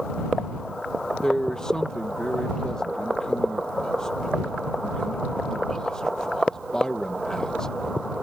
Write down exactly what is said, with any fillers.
There is something very pleasant in coming across. Byron adds,